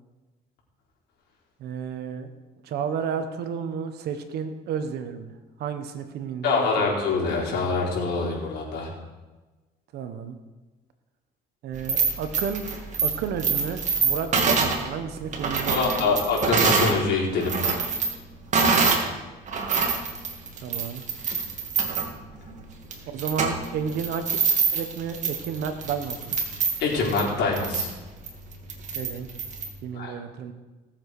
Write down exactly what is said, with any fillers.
Ee, Çağlar Ertuğrul mu? Seçkin Özdemir mi? Hangisini filminde? Çağlar Ertuğrul ya. Çağlar Ertuğrul alayım buradan da. Tamam. Ee, Akın Akın Özü mü? Burak Kutlu hangisini filminde? Buradan da Akın Özü'ye gidelim. Tamam. O zaman Engin Alçık mi? Ekin Mert Daymaz mı? Ekin Mert Daymaz. Evet. Filminde yaptım.